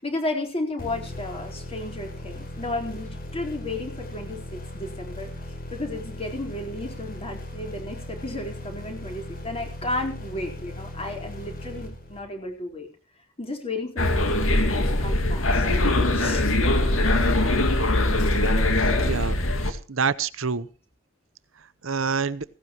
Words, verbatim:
Because I recently watched uh, Stranger Things. Now I'm literally waiting for twenty-sixth December because it's getting released on that day. The next episode is coming on twenty-sixth, and I can't wait. You know, I am literally not able to wait. I'm just waiting for the Disney Plus to come fast. Artículos desatendidos serán removidos por la seguridad legal. Yeah, that's true. And